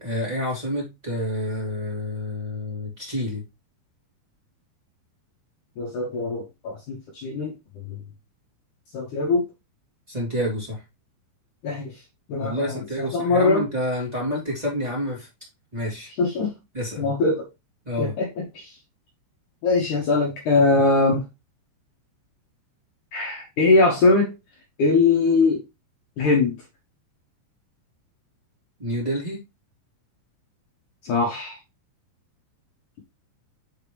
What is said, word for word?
آه، ايه عاصمة آه، تشيلي؟ ده سانتياغو عاصمة تشيلي. سانتياغو. سانتياغو صح. احلف والله سانتياغو صح يا عم، مرة. انت انت عمال تكسبني يا عم في... ماشي. اسأل. منطقة. اه. ماشي هسألك آم، ايه هي عاصمة ال- الهند؟ نيو دلهي. صح.